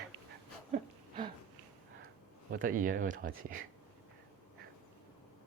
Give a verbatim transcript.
我的语言会淘气。